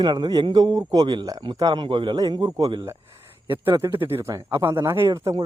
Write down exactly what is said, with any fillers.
நடந்தது எங்கள் ஊர் கோவிலில், முத்தாரம்மன் கோவில் இல்லை, எங்கள் ஊர் கோவிலில் எத்தனை திட்டு திட்டிருப்பேன். அப்போ அந்த நகை எடுத்தவங்க